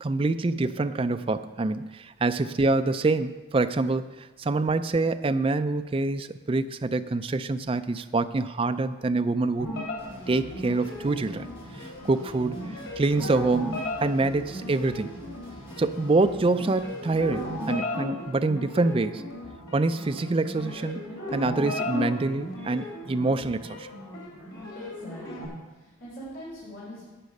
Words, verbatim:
Completely different kind of work. I mean, as if they are the same. For example, someone might say a man who carries bricks at a construction site is working harder than a woman who take care of two children, cook food, cleans the home, and manages everything. So both jobs are tiring. I mean, and, but in different ways. One is physical exhaustion, and other is mentally and emotional exhaustion.